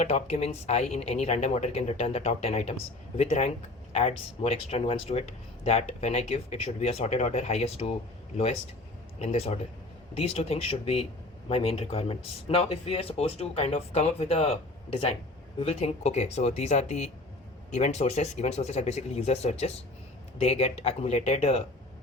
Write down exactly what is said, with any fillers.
The top key means I in any random order can return the top ten items. With rank adds more extra nuance to it, that when I give, it should be a sorted order, highest to lowest in this order. These two things should be my main requirements. Now if we are supposed to kind of come up with a design, we will think, okay, so these are the event sources. Event sources are basically user searches. They get accumulated uh,